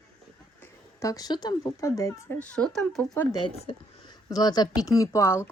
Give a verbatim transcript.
Так, що там попадеться? Що там попадеться? Злата, пік мі палку.